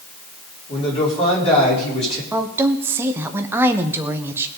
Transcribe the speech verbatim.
When the Dauphin died, he was... T- oh, don't say that when I'm enduring it.